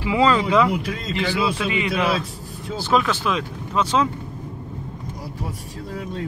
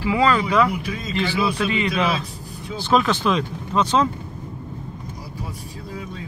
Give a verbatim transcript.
моют, да? Внутри, изнутри, да. Сколько стоит? двадцать? От двадцати, наверное.